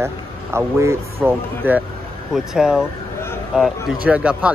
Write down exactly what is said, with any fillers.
away from the hotel, uh, the Jega Palace.